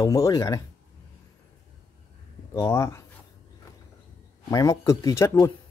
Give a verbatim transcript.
dầu mỡ gì cả này. Đó, máy móc cực kỳ chất luôn.